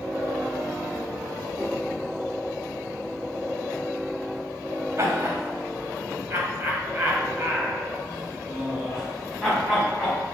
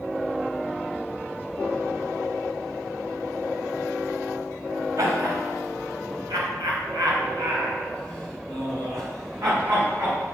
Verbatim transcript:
(no speech)